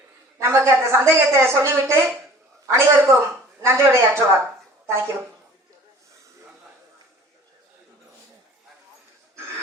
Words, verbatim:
நமக்கு அந்த சந்தேகத்தை சொல்லிவிட்டு அனைவருக்கும் நன்றியுரையாற்றுவார். தேங்க்யூ.